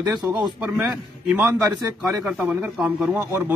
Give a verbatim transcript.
प्रदेश होगा उस पर मैं ईमानदारी से कार्यकर्ता बनकर काम करूंगा और